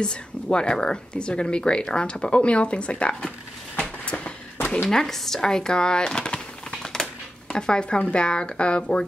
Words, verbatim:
whatever. These are gonna be great, or on top of oatmeal, things like that. Okay, next I got a five pound bag of organic